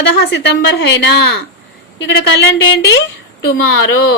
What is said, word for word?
चौदह सितंबर है ना, ఇక్కడ కల్ అంటే ఏంటి టుమారో.